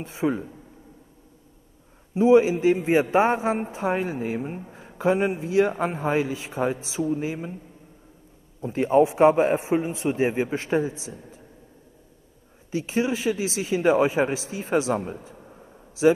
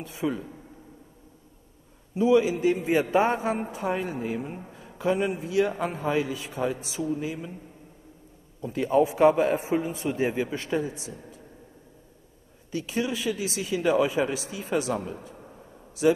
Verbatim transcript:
und Fülle. Nur indem wir daran teilnehmen, können wir an Heiligkeit zunehmen und die Aufgabe erfüllen, zu der wir bestellt sind. Die Kirche, die sich in der Eucharistie versammelt,